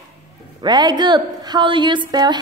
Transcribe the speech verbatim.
Very good. How do you spell